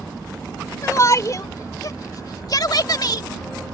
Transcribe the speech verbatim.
Who are you? Get away from me!